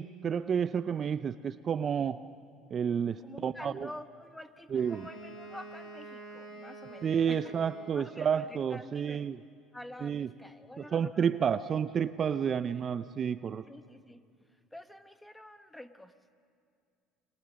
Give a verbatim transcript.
creo que es lo que me dices, que es como el Como un estómago. caldo, como el típico Sí. buen menudo acá en México, más o menos. Sí, exacto, Porque tiene exacto, carne sí, a la sí. pizca, bueno, no me Son acuerdo cómo tripas, se son llama. tripas de animal, sí, correcto. Sí, sí, sí. Pero se me hicieron ricos.